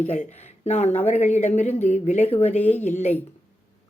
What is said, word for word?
நான் அவர்களிடமிருந்து விலகுவதே இல்லை.